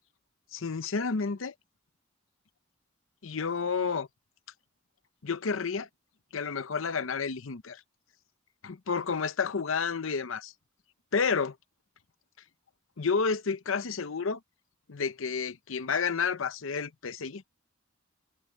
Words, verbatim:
Sinceramente, yo, yo querría que a lo mejor la ganara el Inter, por cómo está jugando y demás. Pero yo estoy casi seguro de que quien va a ganar va a ser el P S G.